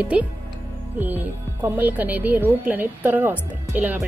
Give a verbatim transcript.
అయితే ఈ కొమ్మలకు అనేది రూట్లు అనేది త్వరగా వస్తాయి ఇలా